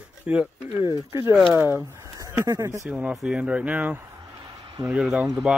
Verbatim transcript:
Yeah, yeah, good job. He's sealing off the end right now. I'm gonna go down to the bottom.